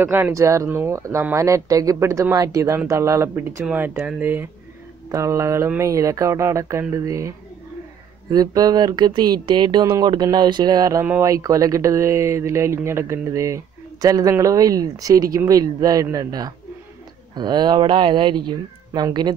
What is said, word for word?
കാണിച്ചായിരുന്നു. നമ്മ നെറ്റൊക്കെ ഇപ്പം എടുത്ത് മാറ്റിയതാണ്. തള്ളകളെ പിടിച്ച് മാറ്റാണ്ട് തള്ളകളും മെയിലൊക്കെ അവിടെ അടക്കേണ്ടത്. ഇതിപ്പോൾ ഇവർക്ക് തീറ്റയായിട്ട് ഒന്നും കൊടുക്കേണ്ട ആവശ്യമില്ല. കാരണം നമ്മൾ വൈക്കോലൊക്കെ ഇട്ടത് ഇതിൽ അലിഞ്ഞടക്കേണ്ടത്. ചിലതുങ്ങൾ വലു ശരിക്കും വലുതായിട്ടുണ്ടാ അത് അവിടെ ആയതായിരിക്കും. നമുക്കിനി